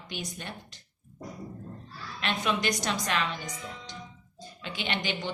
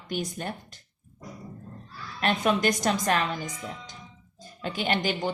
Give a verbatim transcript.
p is left, and from this term psi one is left. Okay, and they both